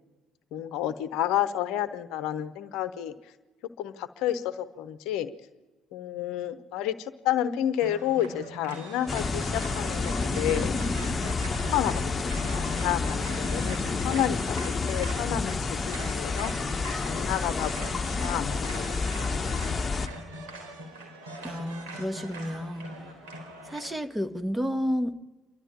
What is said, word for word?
뭔가 '어디 나가서 해야 된다.'라는 생각이 쪼끔 박혀 있어서 그런지 음 날이 춥다는 핑계로 이제 잘 안 나가기 시작하는 게 되게 속상하더라고요. 안 나가면 몸이 좀 편하니까 그때 편함을 즐기기 위해서 안 나가다 보니까 아 그러시군요. 사실 그 운동